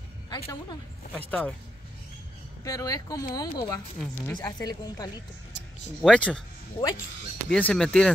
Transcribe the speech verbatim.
Ahí está uno. Ahí está, ve. Pero es como hongo, va. Uh-huh. Hacerle con un palito. Huechos. Huechos. Bien se metieron.